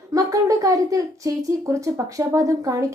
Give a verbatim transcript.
മക്കളുടെ കാര്യത്തിൽ ചേച്ചി കുറച്ച് പക്ഷപാതം കാണിക്കും